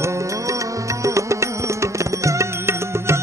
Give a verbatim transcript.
(no speech)